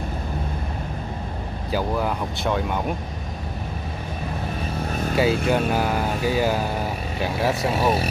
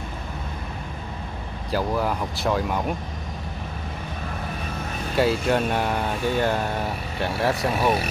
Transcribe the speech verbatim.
chậu hột xoài mỏng, cây trên cái rạn đá san hô.